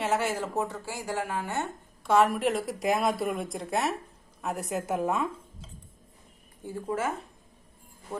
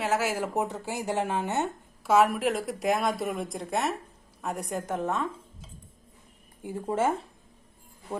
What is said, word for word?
மிளகாய் இதில் போட்டிருக்கேன். இதில் நான் கால் முடி அளவுக்கு தேங்காய் துருவல் வச்சுருக்கேன், அதை சேர்த்துடலாம். இது கூட